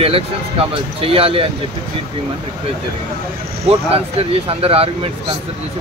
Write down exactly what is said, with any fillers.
Elections చేయాలి అని చెప్పి తీర్పు ఇవ్వమని రిక్వెస్ట్ జరిగింది. కోర్టు కన్సిడర్ చేసి అందరు ఆర్గ్యుమెంట్స్ కన్సిడర్ చేసి